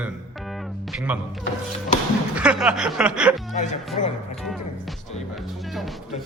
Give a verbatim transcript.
백만 원. 아니 진짜 부러워요. 진짜 이번에 초점